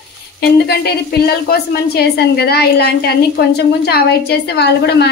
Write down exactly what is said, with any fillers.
ఎందుకంటే ఇది పిల్లల కోసం అని చేశాను కదా, ఇలాంటి అన్ని కొంచెం కొంచెం అవాయిడ్ చేస్తే వాళ్ళు కూడా